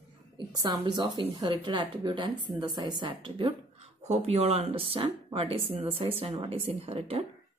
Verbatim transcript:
examples of inherited attribute and synthesized attribute. Hope you all understand what is synthesized and what is inherited.